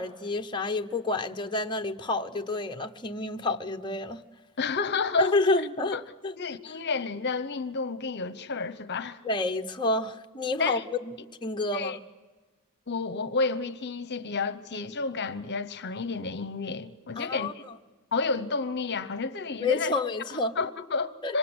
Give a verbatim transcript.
耳机，啥也不管，就在那里跑就对了，拼命跑就对了。就是音乐能让运动更有趣儿，是吧？没错，你那你跑步听歌吗？对我我我也会听一些比较节奏感比较强一点的音乐，我就感觉哦，好有动力啊，好像自己也在那里。没错没错，